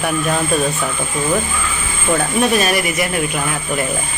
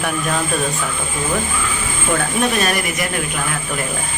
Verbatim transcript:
അഞ്ചാമത്തെ ദിവസം കേട്ടോ പൂവ് കൂടാം. ഇന്നിപ്പോൾ ഞാൻ രജേൻ്റെ വീട്ടിലാണ് അത്തോടെയുള്ളത്.